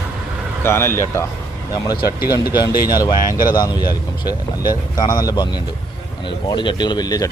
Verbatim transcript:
കാനല്ല കേട്ടോ. നമ്മൾ ചട്ടി കണ്ട് കണ്ടു കഴിഞ്ഞാൽ ഭയങ്കര ഇതാണെന്ന് വിചാരിക്കും. പക്ഷേ നല്ല കാണാൻ നല്ല ഭംഗിയുണ്ട്. അങ്ങനെ ഒരുപാട് ചട്ടികൾ, വലിയ ചട്ടി